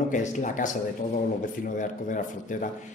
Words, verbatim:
que es la casa de todos los vecinos de Arcos de la Frontera